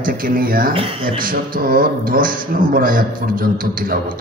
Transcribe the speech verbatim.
থেকে নিয়ে একশত দশ নম্বর আয়াত পর্যন্ত তিলাওয়াত